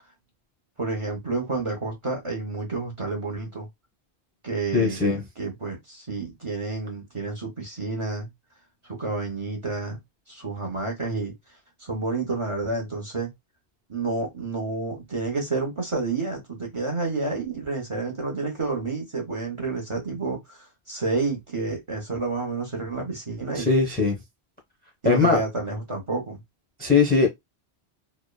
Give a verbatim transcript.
Por ejemplo, en Juan de Acosta hay muchos hostales bonitos Sí, que, sí. que pues sí tienen, tienen su piscina, su cabañita, sus hamacas y son bonitos, la verdad. Entonces, no, no, tiene que ser un pasadía. Tú te quedas allá y necesariamente no tienes que dormir. Se pueden regresar tipo seis que eso es lo más o menos cerca de la piscina y, Sí, sí. y Es no te más, queda tan lejos tampoco. sí, sí.